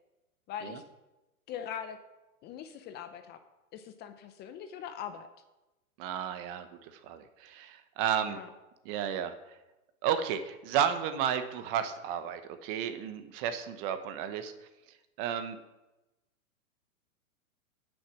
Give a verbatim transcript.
weil ich Ja. gerade nicht so viel Arbeit habe. Ist es dann persönlich oder Arbeit? Ah, ja, gute Frage. Ähm, Ja. ja, ja. Okay, sagen wir mal, du hast Arbeit, okay, 'n festen Job und alles. Ähm